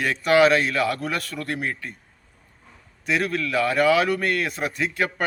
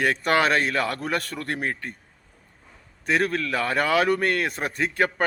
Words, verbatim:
ഏക്താരയിൽ ആകുലശ്രുതി മീട്ടി തെരുവിൽ ആരാലുമേ ശ്രദ്ധിക്കപ്പെട്ട